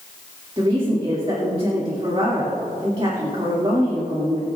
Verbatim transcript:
The reason is that Lieutenant Di Ferrara and Captain Corriboni alone